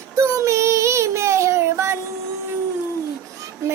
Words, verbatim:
তুমি মেহেরবান।